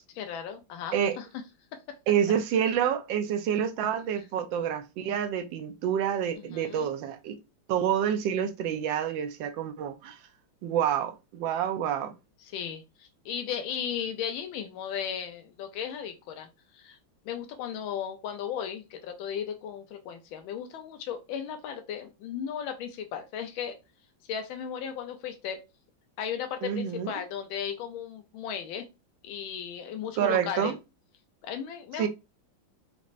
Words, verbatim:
Qué raro, ajá. Eh, ese cielo, ese cielo estaba de fotografía, de pintura, de, de todo, o Ujú. sea, y todo el cielo estrellado, y yo decía como, wow, wow, wow. Sí. Y de, y de allí mismo, de lo que es Adícora, me gusta cuando, cuando voy, que trato de ir con frecuencia, me gusta mucho, es la parte, no la principal. Sabes que si haces memoria cuando fuiste, hay una parte Ujú. principal donde hay como un muelle y hay muchos locales. Correcto, A mí me, me, sí.